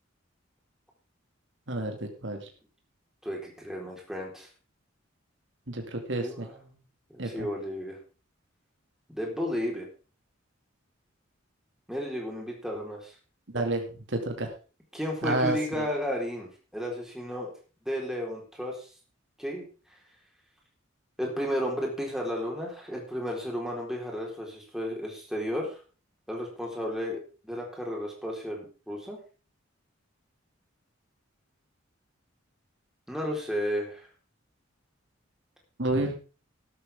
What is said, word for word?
A ver, ¿de cuál? Tú hay que creerme, friend. Yo creo que ese. Sí, Epa. Bolivia. De Bolivia. Mire, llegó un invitado más. Dale, te toca. ¿Quién fue Ah, Yuri sí. Gagarin, el asesino de León Trotsky? El primer hombre en pisar la luna, el primer ser humano en viajar al espacio espe- exterior, el responsable de la carrera espacial rusa. No lo sé. Uy,